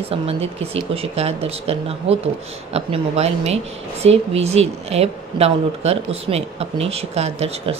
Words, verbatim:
संबंधित किसी को शिकायत दर्ज करना हो तो अपने मोबाइल में सेफ विजिल ऐप डाउनलोड कर उसमें अपनी शिकायत दर्ज कर